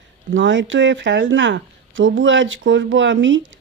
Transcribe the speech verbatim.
নয়তো এ ফেলনা, তবু আজ করব আমি